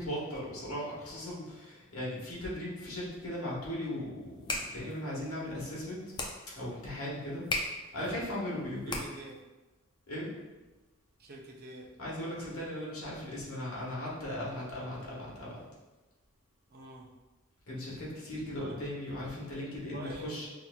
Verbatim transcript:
متوتر بصراحه، خصوصا يعني في تدريب في شركه كده بعتولي وتقريبا عايزين نعمل اسسمنت او امتحان كده، انا خايف اعمله. ايه؟ ايه؟ شركه ايه؟ عايز اقول لك صدقني انا مش عارف الاسم، انا انا قعدت ابعت ابعت ابعت ابعت اه كان شركات كتير كده قدامي، وعارف انت لينكد ان تخش